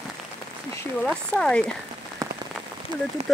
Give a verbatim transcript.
Si scivola assai. Quello è tutto